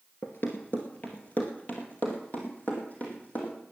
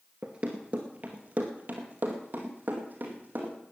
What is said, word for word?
(no speech)